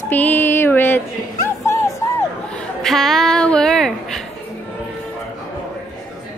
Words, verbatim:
Spirit. Power.